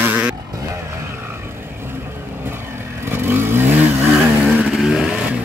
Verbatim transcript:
(no speech)